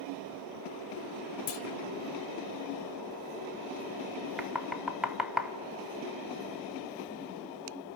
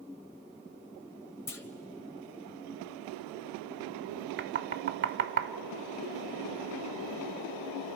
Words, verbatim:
(no speech)